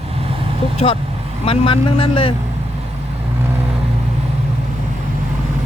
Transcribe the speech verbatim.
ทุกช็อตมันๆทั้งนั้นเลย